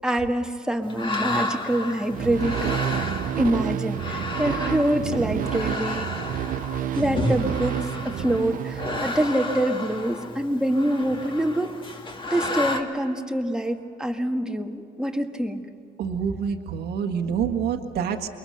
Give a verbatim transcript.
Add a some magical library too. Imagine a huge library where the books float, uh, the letter glows, and when you open a book, the story comes to life around you. What do you think? Oh my god, you know what? That's